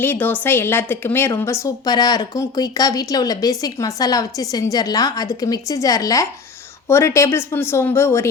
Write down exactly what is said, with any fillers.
இட்லி தோசை எல்லாத்துக்குமே ரொம்ப சூப்பராக இருக்கும். குயிக்காக வீட்டில் உள்ள பேசிக் மசாலா வச்சு செஞ்சிடலாம். அதுக்கு மிக்ஸி ஜாரில் ஒரு டேபிள் ஸ்பூன் சோம்பு, ஒரு